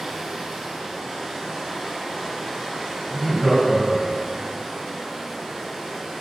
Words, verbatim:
(no speech)